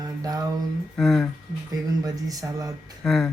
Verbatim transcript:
ডাউল, হ্যাঁ, বেগুন ভাজি, সালাদ, হ্যাঁ।